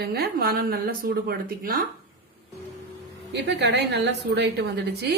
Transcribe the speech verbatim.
வானல் நல்லா சூடுபடுத்திக்கலாம். இப்ப கடாய் நல்லா சூடாயிட்டு வந்துடுச்சு.